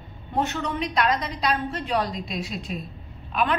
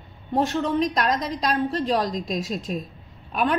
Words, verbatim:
মোষর অমনি তাড়াতাড়ি তার মুখে জল দিতে এসেছে। আমার